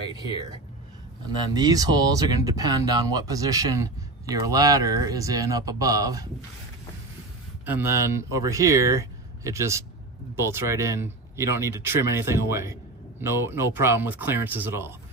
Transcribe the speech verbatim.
right here. And then these holes are going to depend on what position your ladder is in up above. And then over here, it just bolts right in. You don't need to trim anything away. No, no problem with clearances at all.